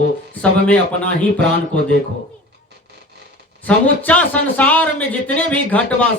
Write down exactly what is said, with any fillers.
सब में अपना ही प्राण को देखो। समूचा संसार में जितने भी घटवा